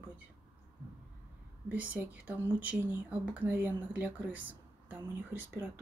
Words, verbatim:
быть. Без всяких там мучений обыкновенных для крыс. Там у них респиратор.